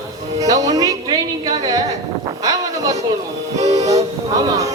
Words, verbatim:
நான் one week ட்ரைனிங்காக Ahmedabad போகணும். ஆமாம்.